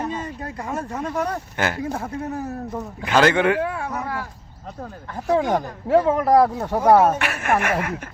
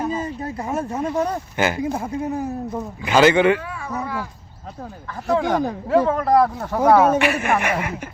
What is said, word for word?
ঘাড়ে করে